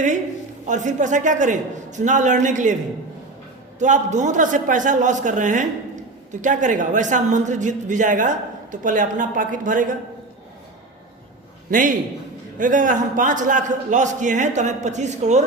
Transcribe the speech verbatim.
भी और फिर पैसा क्या करें, चुनाव लड़ने के लिए भी, तो आप दोनों तरफ से पैसा लॉस कर रहे हैं। तो क्या करेगा, वैसा मंत्री जीत भी जाएगा तो पहले अपना पॉकेट भरेगा, नहीं अगर हम पाँच लाख लॉस किए हैं तो हमें पच्चीस करोड़